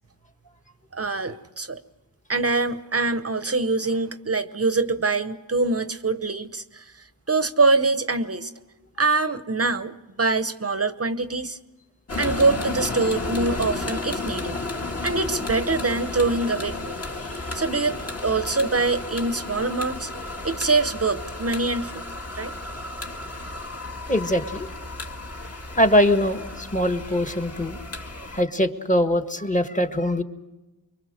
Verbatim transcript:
uh sorry and i am i am also using like user to buying too much food leads to spoilage and waste. I am now buy smaller quantities and go to the store more often if needed, and it's better than throwing away food. So do you also buy in small amounts? It saves both money and food, right? Exactly. I buy, you know, small portion too. I check uh, what's left at home.